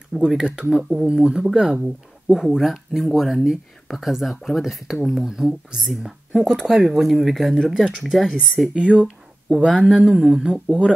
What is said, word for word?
ubwo bigatuma ubumuntu bwabo buhura n'ingorane bakazakura badafite ubumuntu buzima. Nk'uko twabibonye mu biganiro byacu byahise, iyo ubana n'umuntu uhora